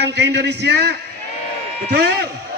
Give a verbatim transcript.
ke Indonesia? Betul?